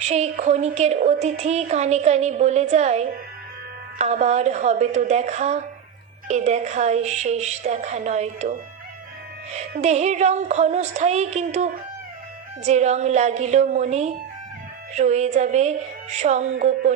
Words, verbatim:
সেই ক্ষণিকের অতিথি কানে কানে বলে যায়, আবার হবে তো দেখা, এ দেখায় শেষ দেখা নয় তো। দেহের রং ক্ষণস্থায়ী, কিন্তু যে রং লাগিল মনে রয়ে যাবে সঙ্গোপনে।